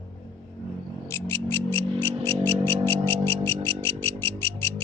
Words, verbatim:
(no speech)